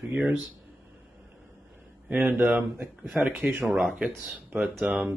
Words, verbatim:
two years. And um, we've had occasional rockets, but um,